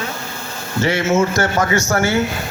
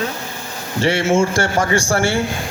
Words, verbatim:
যে মুহূর্তে পাকিস্তানি